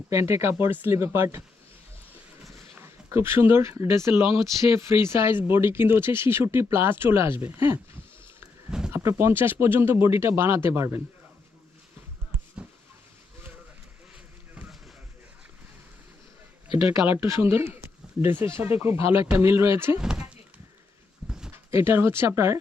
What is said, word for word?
প্যান্টের কাপড় স্লিপে পার্ট খুব সুন্দর। ড্রেসের লং হচ্ছে ফ্রি সাইজ, বডি কিন্তু হচ্ছে ছেষট্টি প্লাস চলে আসবে। হ্যাঁ, আপনার পঞ্চাশ পর্যন্ত বডিটা বানাতে পারবেন। এটার কালারটা সুন্দর, ড্রেসের সাথে খুব ভালো একটা মিল রয়েছে। এটার হচ্ছে আপনার